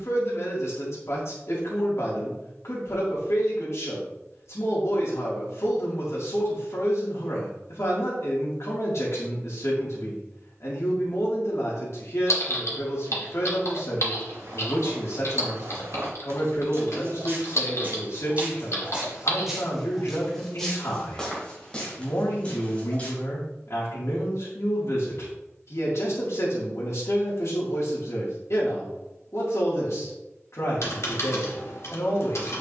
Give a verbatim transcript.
preferred the middle distance, but, if cornered by them, could put up a fairly good show. Small boys, however, filled him with a sort of frozen horror. If I am not in, Comrade Jackson is certain to be, and he will be more than delighted to hear Comrade Prebble speak further on the subject of which he is such a master. Comrade Prebble will just as freely say that he is certainly covered. I have found your judgment ink high. Mornings you'll read with her, afternoons you'll visit. He had just upset him when a stern official voice observed, "Here now, what's all this?" Try to keep your date, and always